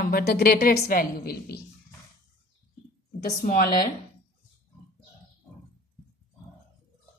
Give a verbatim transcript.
number, the greater its value will be. The smaller